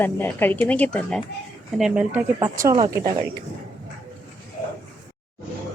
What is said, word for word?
തന്നെ കഴിക്കുന്നെങ്കിൽ തന്നെ അതിനെ മെൽറ്റാക്കി പച്ചവെള്ളമാക്കിയിട്ടാണ് കഴിക്കും.